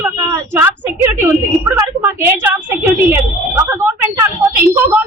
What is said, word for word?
ఒక job security ఉంది. ఇప్పుడు వరకు మాకు ఏ జాబ్ సెక్యూరిటీ లేదు. ఒక గవర్నమెంట్ కాకపోతే ఇంకో